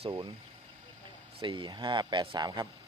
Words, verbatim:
ศูนย์ สี่ ห้า แปด สามครับ